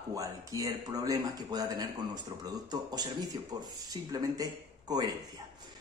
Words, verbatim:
cualquier problema que pueda tener con nuestro producto o servicio, por simplemente coherencia.